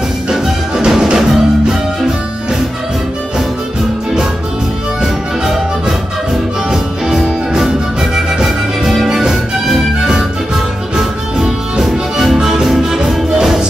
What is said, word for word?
(no speech)